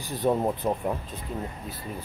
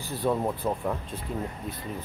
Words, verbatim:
This is on what's offer, just in this little